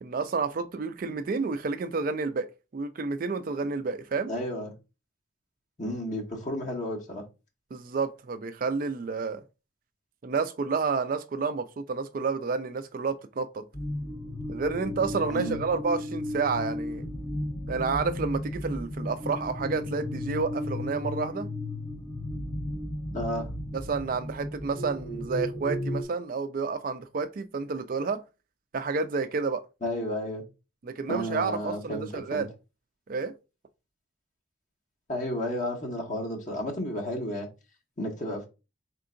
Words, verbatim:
ان اصلا عفروتو بيقول كلمتين ويخليك انت تغني الباقي، ويقول كلمتين وانت تغني الباقي، فاهم؟ ايوه. امم بيبرفورم حلو قوي بصراحه. بالظبط، فبيخلي ال- الناس كلها الناس كلها مبسوطه، الناس كلها بتغني، الناس كلها بتتنطط. غير ان انت اصلا اغنيه شغاله اربعة وعشرين ساعه يعني. يعني عارف لما تيجي في ال- في الافراح او حاجه تلاقي الدي جي يوقف الاغنيه مره واحده. اه. مثلا عند حته مثلا زي اخواتي مثلا، او بيوقف عند اخواتي فانت اللي تقولها. في حاجات زي كده بقى. ايوه ايوه. لكن ده مش هيعرف آه اصلا ان ده فهمتك شغال. فهمتك. ايه. ايوه ايوه، عارف ان الحوار ده بصراحه عامه بيبقى حلو يعني، انك تبقى